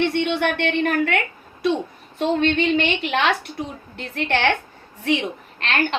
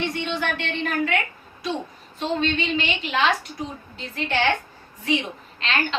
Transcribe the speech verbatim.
many zeros are there in one hundred? two. So we will make last two digit as zero and